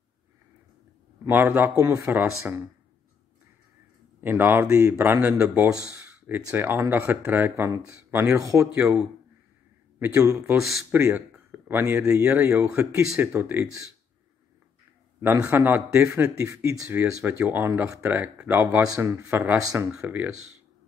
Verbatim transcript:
Maar daar kom 'n verrassing. En daardie brandende bos het sy aandag getrek, want wanneer God jou met jou wil spreek, wanneer die Here jou gekies het tot iets, dan gaan daar definitief iets wees wat jou aandag trek. Daar was 'n verrassing gewees.